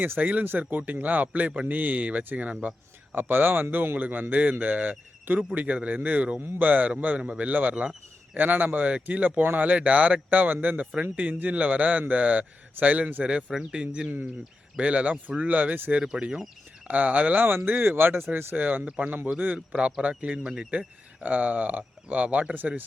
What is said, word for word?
Silencer கோட்டிங்லாம் apply பண்ணி வச்சுங்க நண்பா. அப்போ தான் வந்து உங்களுக்கு வந்து இந்த துருப்பிடிக்கிறதுலேருந்து ரொம்ப ரொம்ப நம்ம வெளில வரலாம். ஏன்னா நம்ம கீழே போனாலே டேரெக்டாக வந்து அந்த ஃப்ரண்ட் இன்ஜினில் வர அந்த சைலன்சரு ஃப்ரண்ட் இன்ஜின் பேல தான் ஃபுல்லாகவே சேறுபடியும். அதெல்லாம் வந்து வாட்டர் சர்வீஸ் வந்து பண்ணும்போது ப்ராப்பராக க்ளீன் பண்ணிவிட்டு வாட்டர் சர்வீஸ்